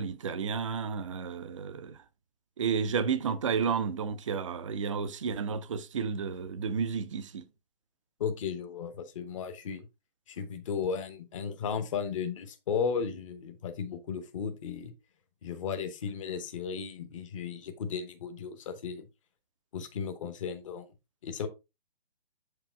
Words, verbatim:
l'italien. Euh, et j'habite en Thaïlande, donc il y a, il y a aussi un autre style de, de musique ici. Ok, je vois, parce que moi, je suis, je suis plutôt un, un grand fan de, de sport. Je, je pratique beaucoup le foot et je vois les films et les séries et je- j'écoute des livres audio. Ça, c'est pour ce qui me concerne. Donc, et c'est